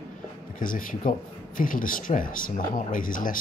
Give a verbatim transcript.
because if you've got fetal distress and the heart rate is less